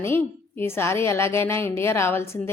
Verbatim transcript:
కానీ ఈసారి ఎలాగైనా ఇండియా రావాల్సిందే